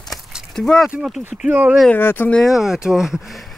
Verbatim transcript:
Tu vois, tu m'as tout foutu en l'air, t'en es un, toi.